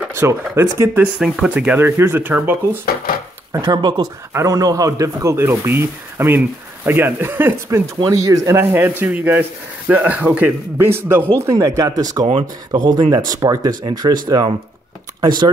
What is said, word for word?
So let's get this thing put together. Here's the turnbuckles. The turnbuckles, I don't know how difficult it'll be. I mean, again, it's been twenty years, and I had to, you guys. The, okay, basically, the whole thing that got this going, the whole thing that sparked this interest, um, I started